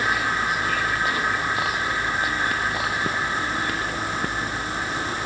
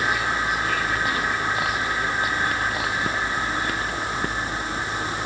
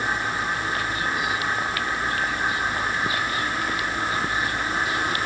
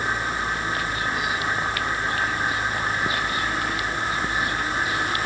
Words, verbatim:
(no speech)